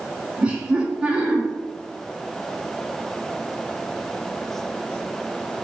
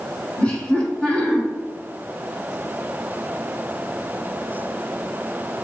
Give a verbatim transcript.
(no speech)